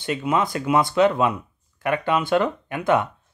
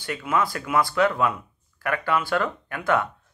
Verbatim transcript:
Sigma sigma square one. Correct answer ఎంత?